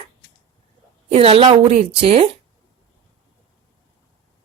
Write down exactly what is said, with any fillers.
இது நல்லா ஊறிடுச்சு.